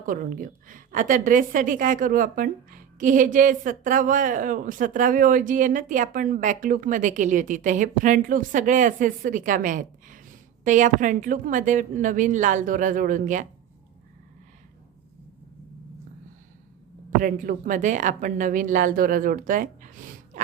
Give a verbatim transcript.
करून घेऊ. आता ड्रेससाठी काय करू आपण की हे जे सतरावा सतरावी ओळ जी आहे ना ती आपण बॅकलूपमध्ये केली होती, तर हे फ्रंट लूप सगळे असेच रिकामे आहेत. तर या फ्रंट लूपमध्ये नवीन लाल दोरा जोडून घ्या. फ्रंट लूपमध्ये आपण नवीन लाल दोरा जोडतो आहे.